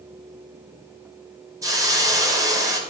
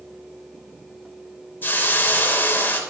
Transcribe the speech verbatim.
(no speech)